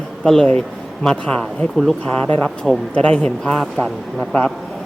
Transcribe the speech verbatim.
ก็เลยมาถ่ายให้คุณลูกค้าได้รับชมจะได้เห็นภาพกันนะครับ